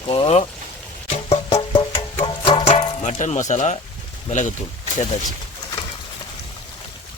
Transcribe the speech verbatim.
இப்போ மட்டன் மசாலா மிளகுத்தூள் சேர்த்தாச்சு.